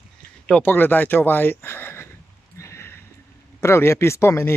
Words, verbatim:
Evo pogledajte ovaj prelijepi spomenik